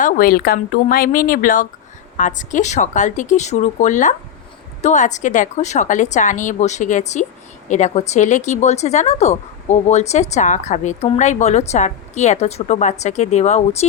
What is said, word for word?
Welcome to my mini blog. আজকে সকাল থেকে শুরু করলাম। তো আজকে দেখো সকালে চা নিয়ে বসে গেছি। এ দেখো ছেলে কি বলছে জানো তো, ও বলছে চা খাবে। তোমরাই বলো চা কি এত ছোট বাচ্চাকে দেওয়া উচিত?